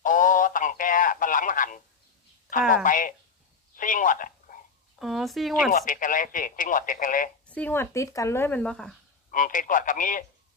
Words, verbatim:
โอ้ตั้งแต่บัลลังก์มาหันค่ะบอกไปซีงวดอ่ะอ๋อซีงวดซีงวดติดกันเลยสิซีงวดติดกันเลยซีงวดติดกันเลยมันบ่ค่ะอืมติดกวดกับมี